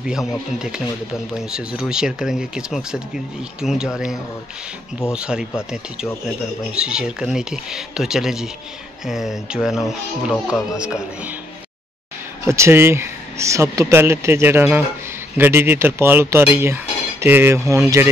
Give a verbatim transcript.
भी हम अपने देखने वाले बहन भाइयों से ज़रूर शेयर करेंगे किस मकसद की क्यों जा रहे हैं, और बहुत सारी बातें थी जो अपने बहन भाइयों से शेयर करनी थी। तो चले जी जो है ना ब्लॉग का आगाज़ कर रहे हैं। अच्छा जी, सब तो पहले तो जड़ा ना गड्डी की तरपाल उतारी है, तो हुण जेह्ड़े